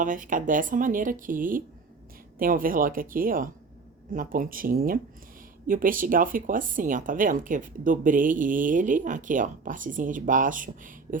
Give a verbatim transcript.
Ela vai ficar dessa maneira aqui. Tem overlock aqui, ó, na pontinha. E o pertigal ficou assim, ó, tá vendo? Que eu dobrei ele, aqui, ó, partezinha de baixo, eu